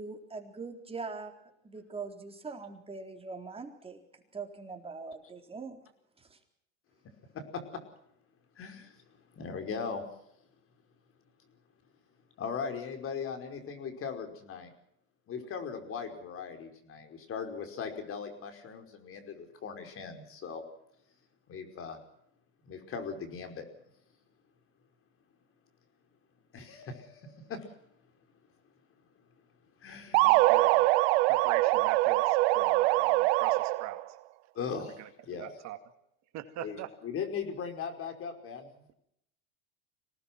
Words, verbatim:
do a good job because you sound very romantic talking about the game. There we go. All righty, anybody on anything we covered tonight? We've covered a wide variety tonight. We started with psychedelic mushrooms and we ended with Cornish hens. So we've uh, we've covered the gambit. Preparation methods for um, Brussels sprouts. Ugh, We're gonna cover yes. that topic. we, we didn't need to bring that back up, man.